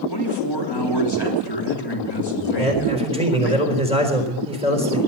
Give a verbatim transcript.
twenty-four hours after entering Pennsylvania. And after dreaming a little with his eyes open, he fell asleep.